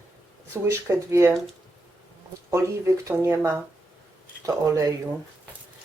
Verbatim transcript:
z łyżkę dwie oliwy, kto nie ma, to oleju.